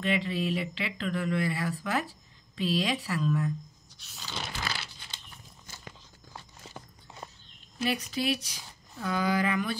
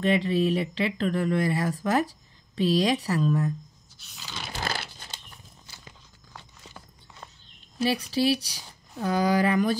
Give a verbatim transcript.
get re-elected to the lower house was P A Sangma. Next is uh, Ramoji